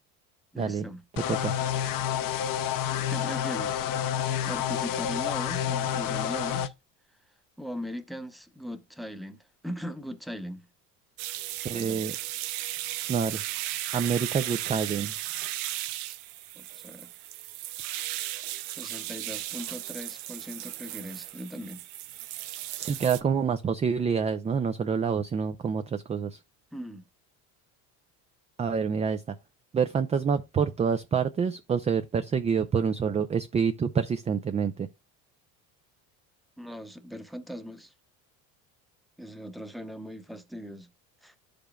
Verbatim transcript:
Dale, Listo. te toca. ¿Qué prefieres? ¿Participar en La Voz o el programa La Voz o Americans Got Talent? Got Talent. Eh, no, dale. America's Got Talent. Vamos a ver. sesenta y dos punto tres por ciento prefieres. Yo también. Sí, queda como más posibilidades, ¿no? No solo la voz, sino como otras cosas. Mm. A ver, mira esta. ¿Ver fantasma por todas partes o ser perseguido por un solo espíritu persistentemente? No, s- ver fantasmas. Ese otro suena muy fastidioso.